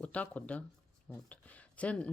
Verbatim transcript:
Отак от, да? От. Це